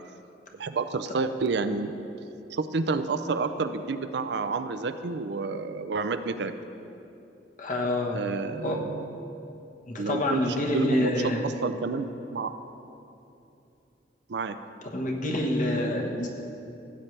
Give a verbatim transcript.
باحب أكتر ستايل يعني شُفت أنت متأثّر أكتر بالجيل بتاع عمرو زكي و وعماد متعب. آه، آآ آه. أنت لو طبعًا من كل الجيل شغلهم وماتشات ال أصلًا كمان مع معاك. طب من الجيل ال